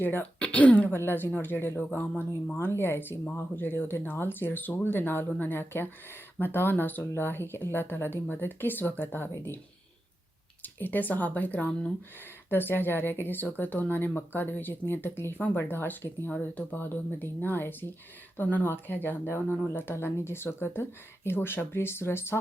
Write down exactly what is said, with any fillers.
ਜਿਹੜਾ ਵੱਲਾ ਜੀ ਨਾਲ ਜਿਹੜੇ ਲੋਕ ਆਮਾਂ ਨੂੰ ਈਮਾਨ ਲਿਆਏ ਸੀ, ਮਾਹੂ ਜਿਹੜੇ ਉਹਦੇ ਨਾਲ ਸੀ, ਰਸੂਲ ਦੇ ਨਾਲ, ਉਹਨਾਂ ਨੇ ਆਖਿਆ ਮਤਾ ਨਸਰੁल्लाह ਕਿ ਅੱਲਾਹ ਤਾਲਾ ਦੀ ਮਦਦ ਕਿਸ ਵਕਤ ਆਵੇਗੀ। ਇੱਥੇ ਸਹਾਬਾ ਇਕਰਾਮ ਨੂੰ ਦੱਸਿਆ ਜਾ ਰਿਹਾ ਕਿ ਜਿਸ ਵਕਤ ਉਹਨਾਂ ਨੇ ਮੱਕਾ ਦੇ ਵਿੱਚ ਇਤਨੀਆਂ ਤਕਲੀਫਾਂ ਬਰਦਾਸ਼ਤ ਕੀਤੀਆਂ ਔਰ ਉਹਦੇ ਤੋਂ ਬਾਅਦ ਉਹ ਮਦੀਨਾ ਆਏ ਸੀ, ਤਾਂ ਉਹਨਾਂ ਨੂੰ ਆਖਿਆ ਜਾਂਦਾ, ਉਹਨਾਂ ਨੂੰ ਅੱਲਾਹ ਤਾਲਾ ਨੇ ਜਿਸ ਵਕਤ ਇਹੋ ਸ਼ਬਰੀ ਸੂਰਤ